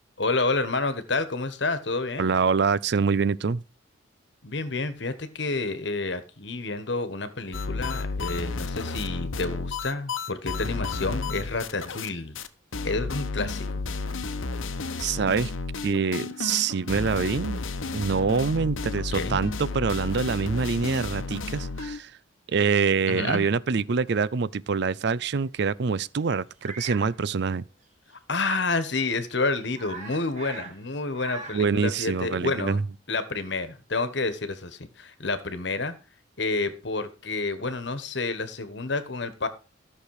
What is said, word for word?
Hola, hola hermano, ¿qué tal? ¿Cómo estás? ¿Todo bien? Hola, hola Axel, muy bien, ¿y tú? Bien, bien. Fíjate que eh, aquí viendo una película, eh, no sé si te gusta, porque esta animación es Ratatouille. Es un clásico. Sabes que sí me la vi, no me Ok. interesó tanto, pero hablando de la misma línea de raticas, eh, Ujú. había una película que era como tipo live action, que era como Stuart, creo que se llamaba el personaje. Ah, sí, Stuart Little. Muy buena, muy buena película. Buenísima Fíjate, película. bueno, la primera, tengo que decir eso así. La primera, eh, porque, bueno, no sé, la segunda con el pa.